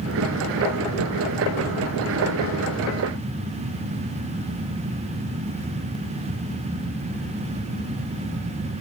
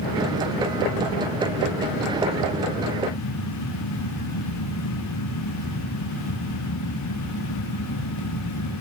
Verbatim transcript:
(no speech)